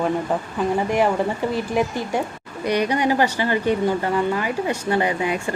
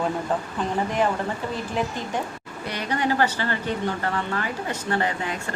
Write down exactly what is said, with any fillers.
കേട്ടോ. അങ്ങനെ ദേ അവിടെ നിന്നൊക്കെ വീട്ടിലെത്തിയിട്ട് വേഗം തന്നെ ഭക്ഷണം കഴിക്കാൻ ഇരുന്നു കേട്ടോ. നന്നായിട്ട് വിശന്നുണ്ടായിരുന്നു. ആക്സിഡൻറ്റ്